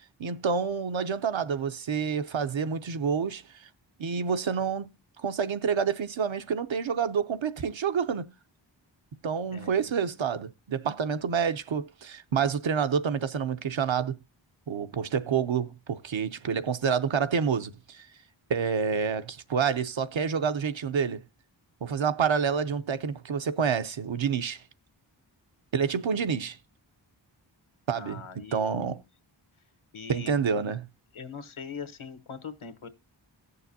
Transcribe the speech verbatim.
Então não adianta nada você fazer muitos gols e você não consegue entregar defensivamente porque não tem jogador competente jogando. Então foi É, esse o resultado. Departamento médico, mas o treinador também está sendo muito questionado, o Postecoglou, porque tipo, ele é considerado um cara teimoso. É, que tipo, ah, ele só quer jogar do jeitinho dele. Vou fazer uma paralela de um técnico que você conhece, o Diniz. Ele é tipo um Diniz, sabe? aí, Então, você e entendeu, né? eu não sei assim quanto tempo